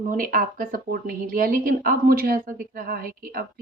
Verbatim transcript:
उन्होंने आपका सपोर्ट नहीं लिया, लेकिन अब मुझे ऐसा दिख रहा है कि अब